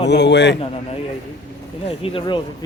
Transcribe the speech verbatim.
Move away. No, no, no. Yeah, you know, he's a real